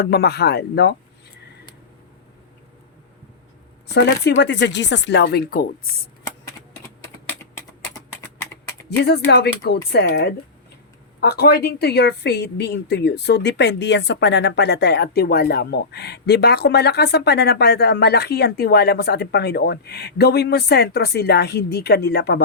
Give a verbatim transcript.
pagmamahal, no? So let's see what is the Jesus loving quotes. Jesus loving quote said, according to your faith being to you. So, depende yan sa pananampalataya at tiwala mo. Diba? Kung malakas ang pananampalataya, malaki ang tiwala mo sa ating Panginoon, gawin mo sentro sila, hindi ka nila pababa.